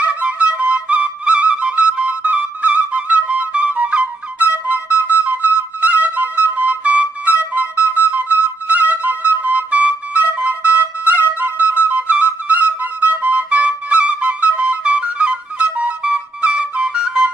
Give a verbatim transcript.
(no speech)